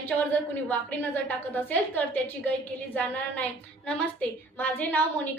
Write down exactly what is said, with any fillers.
त्याच्यावर जर कुणी वाकडी नजर टाकत असेल तर त्याची गय केली जाणार नाही. नमस्ते, माझे नाव मोनिका.